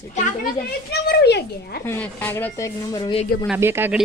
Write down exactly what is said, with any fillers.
કાગડા તો એક નંબર હોઈ ગયા. હા કાગડા તો એક નંબર હોઈ ગયા પણ આ બે કાગડી